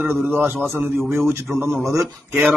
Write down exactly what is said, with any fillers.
ദുരിതാശ്വാസ നിധി ഉപയോഗിച്ചിട്ടുണ്ടെന്നുള്ളത് കേരള